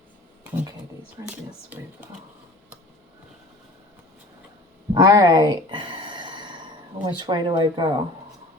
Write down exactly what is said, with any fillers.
Okay, these are this way though. All right. Which way do I go?